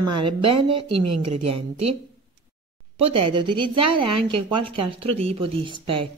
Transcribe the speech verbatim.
Male bene i miei ingredienti. Potete utilizzare anche qualche altro tipo di spezie.